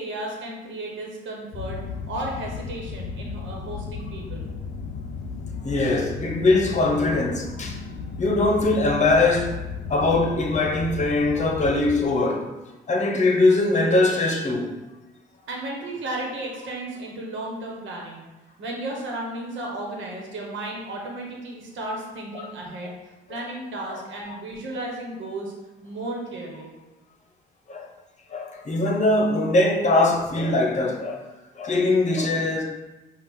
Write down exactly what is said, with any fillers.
areas can create discomfort or hesitation in uh, hosting people. Yes, it builds confidence. You don't feel embarrassed about inviting friends or colleagues over, and it reduces mental stress too. And mental clarity extends into long term planning. When your surroundings are organized, your mind automatically starts thinking ahead, planning tasks, and visualizing goals more clearly. Even the mundane tasks feel lighter. Cleaning dishes,